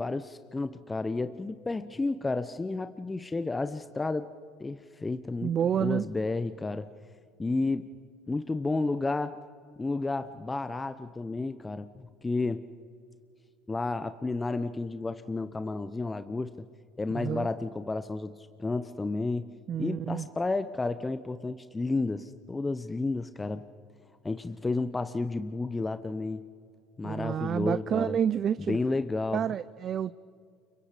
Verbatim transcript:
vários cantos, cara. E é tudo pertinho, cara. Assim, rapidinho chega. As estradas perfeitas, muito boa, boas, né? B R, cara. E muito bom lugar. Um lugar barato também, cara. Porque lá a culinária mesmo que a gente gosta de comer um camarãozinho, uma lagosta, é mais uhum. barato em comparação aos outros cantos também. Uhum. E as praias, cara, que é o importante, lindas. Todas lindas, cara. A gente fez um passeio de bug lá também. Maravilhoso. Ah, bacana, cara. Hein? Divertido. Bem legal. Cara, eu